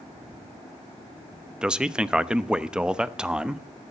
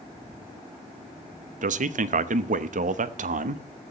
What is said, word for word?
Does he think I can wait all that time?